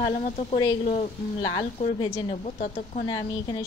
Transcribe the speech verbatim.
ভালো মতো করে এগুলো লাল করে ভেজে নেব। ততক্ষণে আমি এখানে